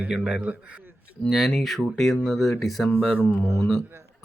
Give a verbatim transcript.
എനിക്കുണ്ടായിരുന്നു. ഞാൻ ഈ ഷൂട്ട് ചെയ്യുന്നത് ഡിസംബർ മൂന്ന്